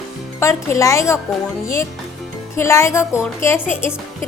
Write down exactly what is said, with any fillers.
पर खिलाएगा कौन? ये खिलाएगा कौन? कैसे इस